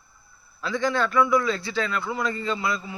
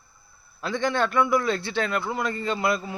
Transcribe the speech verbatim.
అందుకని అట్లాంటి వాళ్ళు ఎగ్జిట్ అయినప్పుడు మనకి ఇంకా మనకు